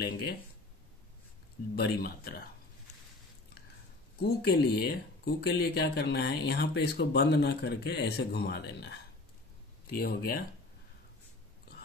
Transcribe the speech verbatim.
लेंगे बड़ी मात्रा। कु के लिए कु के लिए क्या करना है, यहाँ पे इसको बंद ना करके ऐसे घुमा देना है। तो ये हो गया